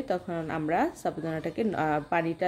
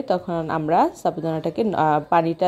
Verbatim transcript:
তখন আমরা সাবুদানাটাকে পানিটা